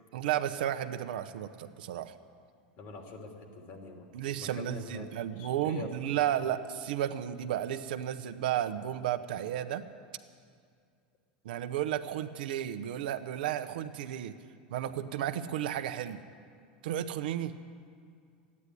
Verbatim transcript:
لا بس انا احب تامر عاشور اكتر بصراحه. تامر عاشور ده في حته ثانيه بقى. لسه والحته منزل الثانيه البوم. اسطوريه في لا ال... لا سيبك من دي بقى، لسه منزل بقى البوم بقى بتاع عياده. يعني بيقول لك خنت ليه، بيقول لها بيقول لها خنت ليه، ما انا كنت معاكي في كل حاجه حلوه، تروحي تخونيني.